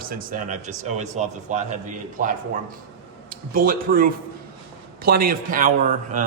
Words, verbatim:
Since then, I've just always loved the Flathead V eight platform. Bulletproof, plenty of power. Uh,